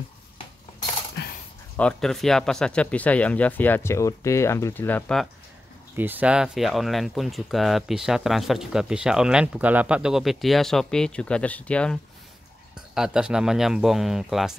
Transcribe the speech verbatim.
Order via apa saja bisa ya Om ya, via C O D ambil di lapak bisa, via online pun juga bisa, transfer juga bisa. Online Bukalapak, Tokopedia, Shopee juga tersedia Om, atas namanya Mbong Klasik.